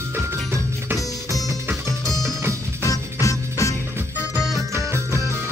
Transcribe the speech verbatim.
(no speech)